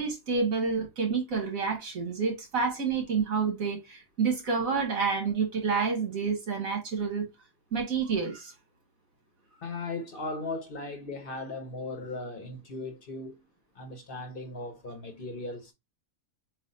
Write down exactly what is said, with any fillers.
stable chemical reactions. It's fascinating how they discovered and utilized these uh, natural materials. Uh, it's almost like they had a more uh, intuitive understanding of uh, materials